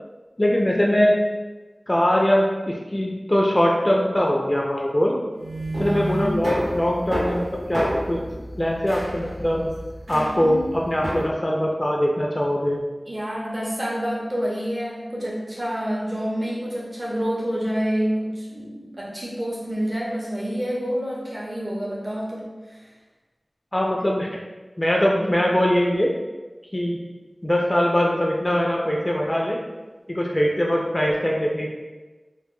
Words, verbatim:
लेकिन वैसे मैं कार या इसकी तो शॉर्ट टर्म का हो गया हमारा गोल। वैसे मैं बोलूँ लॉन्ग लॉन्ग टर्म में मतलब क्या कुछ प्लान है आपके, मतलब आपको अपने आप को दस साल बाद कहाँ देखना चाहोगे? यार दस साल बाद तो वही है, कुछ अच्छा जॉब में ही कुछ अच्छा ग्रोथ हो जाए, कुछ अच्छी पोस्ट मिल जाए, बस वही है गोल। और क्या ही होगा बताओ तुम। हाँ मतलब मेरा तो मेरा गोल यही है कि दस साल बाद मतलब इतना है ना पैसे बढ़ा ले कि कुछ खरीदते वक्त प्राइस टैग देखने